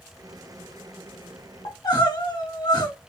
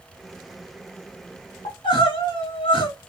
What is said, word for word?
(no speech)